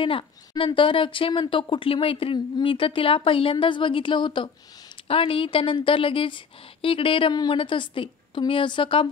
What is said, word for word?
ना. नंतर अक्षय म्हणतो कुठली मैत्रीण, मी तर तिला पहिल्यांदाच बघितलं होतं. आणि त्यानंतर लगेच इकडे रमा म्हणत असते तुम्ही असं का